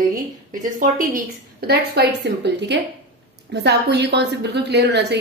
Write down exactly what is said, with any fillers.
which is forty weeks. So that's quite simple. ठीक है, बस आपको ये कॉन्सेप्ट बिल्कुल क्लियर होना चाहिए.